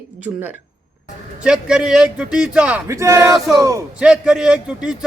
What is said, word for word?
जुन्नर. शेतकरी एकजुटीचा विजय असो. शेतकरी एकजुटीचा